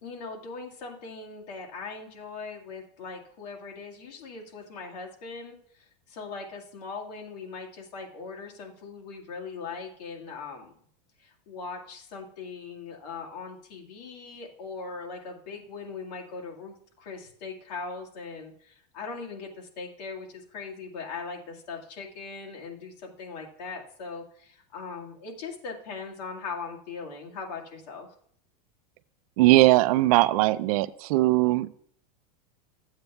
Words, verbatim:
you know, doing something that I enjoy with like whoever it is. Usually it's with my husband. So like a small win, we might just like order some food we really like and um watch something uh, on T V, or like a big win, we might go to Ruth Chris Steakhouse, and I don't even get the steak there, which is crazy, but I like the stuffed chicken and do something like that. So um, it just depends on how I'm feeling. How about yourself? Yeah, I'm about like that too.